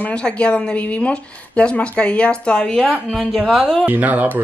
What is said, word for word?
Al menos aquí a donde vivimos las mascarillas todavía no han llegado. Y nada, pues